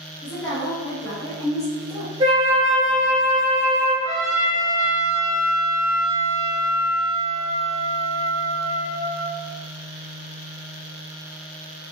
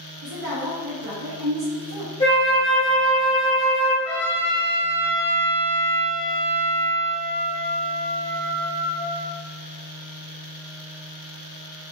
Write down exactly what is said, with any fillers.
Diese Dauer mit Glocke eines Ton.